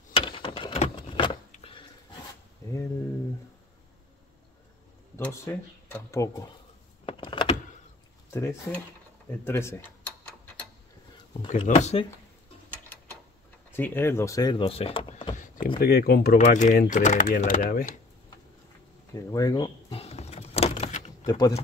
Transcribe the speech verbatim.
El doce tampoco. trece, el trece. Aunque el doce. Sí, el doce, el doce. Siempre hay que comprobar que entre bien la llave. Que luego te puedes